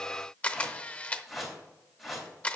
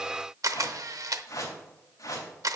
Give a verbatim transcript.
(no speech)